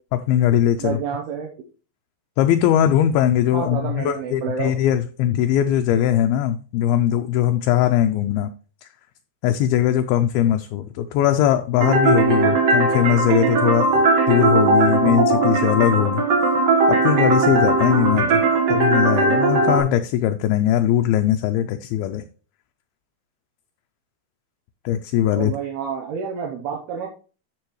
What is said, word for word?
अपनी गाड़ी ले लाइक चलो। यहाँ से। तभी तो वहाँ ढूंढ पाएंगे जो हाँ, ज्यादा जो महंगा नहीं पड़ेगा वो। इंटीरियर इंटीरियर जो जगह है ना, जो हम दो- जो हम चाह रहे हैं घूमना, ऐसी जगह जो कम फेमस हो, तो थोड़ा सा बाहर भी होगी वो कम फेमस जगह, तो थोड़ा दूर होगी, मेन सिटी से अलग होगी। अपनी गाड़ी से ही जा पाएंगे वहाँ तो, तभी मजा आएगा। वहाँ कहाँ टैक्सी करते रहेंगे यार, लूट लेंगे साले टैक्सी वाले। टैक्सी वाले। तो भाई हाँ, अरे यार मैं बात कर रहा हूँ।